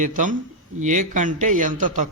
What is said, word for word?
జీతం ఏ కంటే ఎంత తక్కువ?